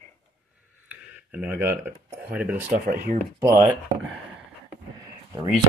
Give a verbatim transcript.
And now I got quite a bit of stuff right here, but the reason